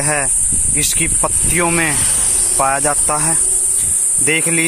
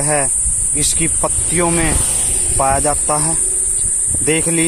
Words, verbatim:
है इसकी पत्तियों में पाया जाता है। देख लीजिए।